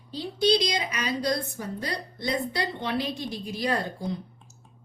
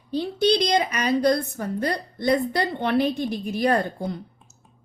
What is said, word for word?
Interior angles வந்து less than one eighty டிகிரியா இருக்கும்.